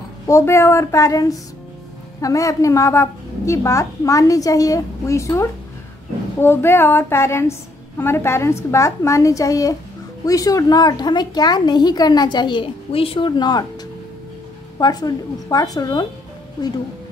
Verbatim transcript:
ओबे our parents, हमें अपने माँ बाप की बात माननी चाहिए। वी शुड ओबे आवर पेरेंट्स, हमारे पेरेंट्स की बात माननी चाहिए। वी शुड नॉट, हमें क्या नहीं करना चाहिए। We should not, what should what should we do.